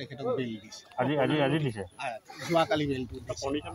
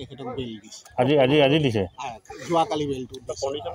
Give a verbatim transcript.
তেখেতক বেল দিছে আজি আজি আজি দিছে যোৱাকালি বেলটো দিছে